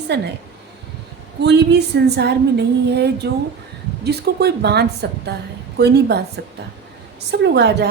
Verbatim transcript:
है, कोई भी संसार में नहीं है जो जिसको कोई बांध सकता है, कोई नहीं बांध सकता। सब लोग आ जा